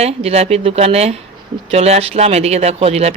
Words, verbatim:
জিলাপির দোকানে চলে আসলাম। এদিকে দেখো জিলাপি